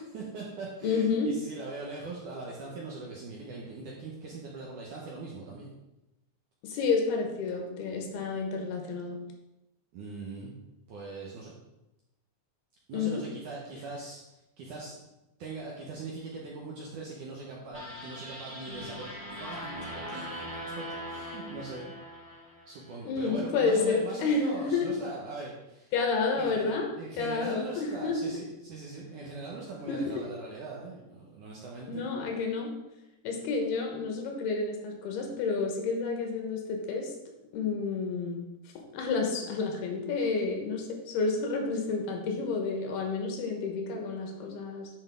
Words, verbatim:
Uh-huh. Y si la veo lejos, a la distancia no sé lo que significa. ¿Qué se interpreta por la distancia? Lo mismo también. Sí, es parecido, está interrelacionado. Mm, pues no sé. No sé, no sé, quizás, quizás, quizás, tenga, quizás signifique que tengo mucho estrés y que no soy capaz, que no soy capaz ni de saber. No sé, supongo. Pero bueno, puede ser. Más o menos, no está, a ver. Te ha dado, ¿verdad? En Te ha dado. No está, sí, sí, sí, sí, sí. En general no está muy alejado de la realidad, ¿eh? Honestamente. No, ¿a que no? Es que yo no suelo creer en estas cosas, pero sí que es verdad que haciendo este test mmm, a, las, a la gente, no sé, suele ser representativo de, o al menos se identifica con las cosas